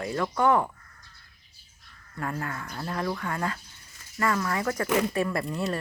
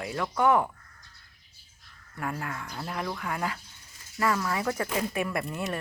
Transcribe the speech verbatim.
แล้วก็หนาๆนะคะลูกค้านะหน้าไม้ก็จะเต็มๆแบบนี้เลย